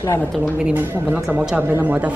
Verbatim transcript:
لا ما تقولون بيني وبينكم بنطلع موضوع بين المواضيع